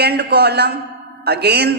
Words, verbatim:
second column again